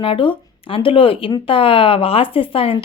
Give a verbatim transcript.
అన్నాడు. అందులో ఇంత ఆస్తి ఇస్తాను, ఇంత